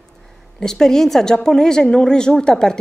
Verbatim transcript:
L'esperienza giapponese non risulta particolarmente